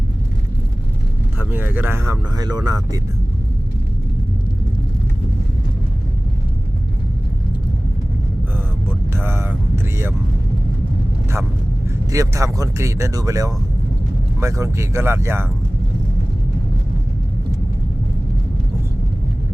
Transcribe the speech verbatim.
ทำยังไงก็ได้ห้ามนะให้ล้อหน้าติดบททางเตรียมทำเตรียมทำคอนกรีตนะดูไปแล้วไม่คอนกรีตก็ลาดยาง